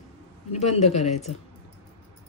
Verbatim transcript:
आणि बंद करायचं.